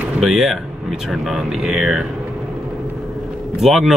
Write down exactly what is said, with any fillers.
But yeah, let me turn on the air. Vlog number